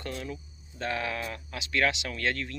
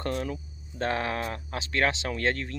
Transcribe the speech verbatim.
cano da aspiração. E adivinha